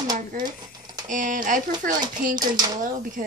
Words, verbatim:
marker. And I prefer like pink or yellow because